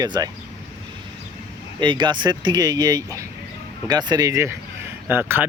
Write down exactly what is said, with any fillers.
যায় এই গাছের থেকে এই গাছের এই যে খাদ্য